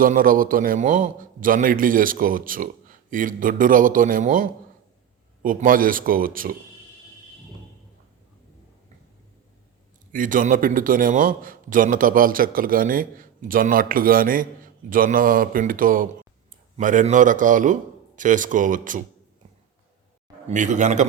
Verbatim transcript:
జొన్న రవ్వతోనేమో జొన్న ఇడ్లీ చేసుకోవచ్చు, ఈ దొడ్డు రవ్వతోనేమో ఉప్మా చేసుకోవచ్చు, ఈ జొన్న పిండితోనేమో జొన్న తపాల చెక్కలు కానీ జొన్న అట్లు కానీ జొన్న పిండితో మరెన్నో రకాలు చేసుకోవచ్చు. మీకు గనక